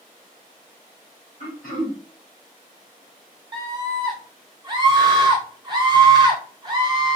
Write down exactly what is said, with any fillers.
(no speech)